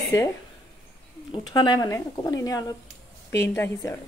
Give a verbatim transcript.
আছে উঠা নাই মানে অকমান এনে অলপ পেইন আহিছে আৰু